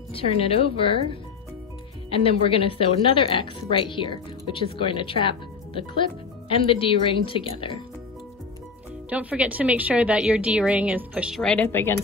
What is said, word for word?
turn it over, and then we're going to sew another X right here, which is going to trap the clip and the D-ring together. Don't forget to make sure that your D-ring is pushed right up against